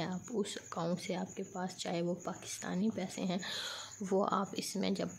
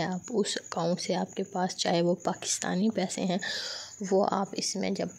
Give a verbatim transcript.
आप उस अकाउंट से आपके पास चाहे वो पाकिस्तानी पैसे हैं वो आप इसमें जब